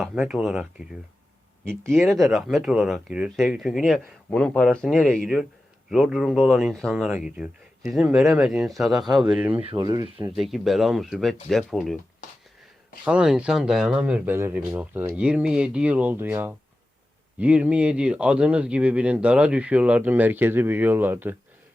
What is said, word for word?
Rahmet olarak gidiyor. Gittiği yere de rahmet olarak gidiyor. Sevgi, çünkü niye? Bunun parası nereye gidiyor? Zor durumda olan insanlara gidiyor. Sizin veremediğiniz sadaka verilmiş oluyor. Üstünüzdeki bela musibet def oluyor. Kalan insan dayanamıyor belirli bir noktada. yirmi yedi yıl oldu ya. yirmi yedi yıl. Adınız gibi bilin. Dara düşüyorlardı, merkezi biliyorlardı.